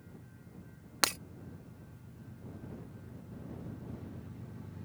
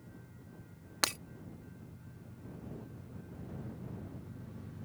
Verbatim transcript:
(no speech)